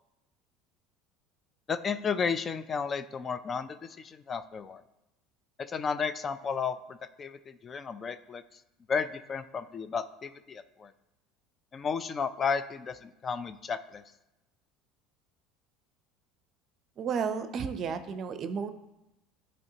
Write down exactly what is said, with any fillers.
That integration can lead to more grounded decisions afterward. It's another example how productivity during a break looks very different from the activity at work. Emotional clarity doesn't come with checklists. Well, and yet, you know, emo-